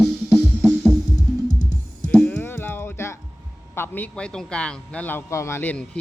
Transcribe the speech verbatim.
หรือเราจะปรับมิกไว้ตรงกลางแล้วเราก็มาเล่นที่